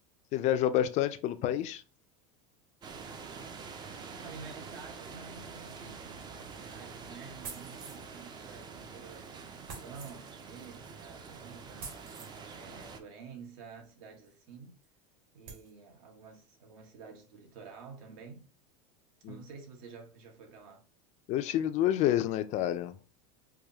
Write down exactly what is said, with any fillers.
Você viajou bastante pelo país? Olha, na realidade, não é especificamente uma cidade, né? Como você falou, Milão, Veneza, Roma, eh, Florença, cidades assim, e algumas, algumas cidades do litoral também. Eu não sei se você já, já foi pra lá. Eu estive duas vezes na Itália.